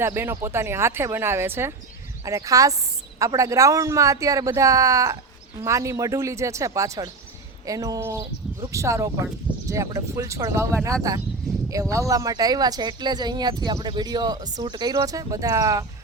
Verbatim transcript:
બેનો પોતાની હાથે બનાવે છે અને ખાસ આપણા ગ્રાઉન્ડમાં અત્યારે બધા માની મઢુલી જે છે પાછળ એનું વૃક્ષારોપણ જે આપણે ફૂલ છોડ વાવવાના હતા એ વાવવા માટે આવ્યા છે એટલે જ અહીંયાથી આપણે વિડીયો શૂટ કર્યો છે. બધા